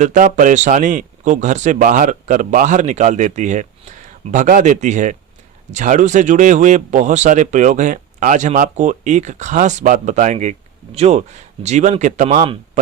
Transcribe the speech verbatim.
दरिद्रता परेशानी को घर से बाहर कर बाहर निकाल देती है, भगा देती है। झाड़ू से जुड़े हुए बहुत सारे प्रयोग हैं। आज हम आपको एक खास बात बताएंगे जो जीवन के तमाम